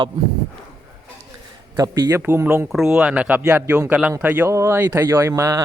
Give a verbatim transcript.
กับปิยภูมิลงครัวนะครับญาติโยมกำลังทยอยทยอยมา